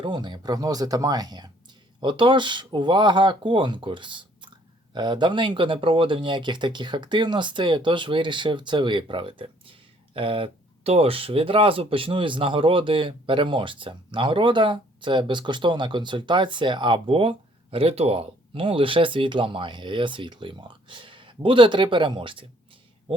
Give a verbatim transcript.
Руни, прогнози та магія. Отож, увага, конкурс. Давненько не проводив ніяких таких активностей, тож вирішив це виправити. Тож, відразу почну із нагороди переможця. Нагорода – це безкоштовна консультація або ритуал. Ну, лише світла магія, я світлий маг. Буде три переможці.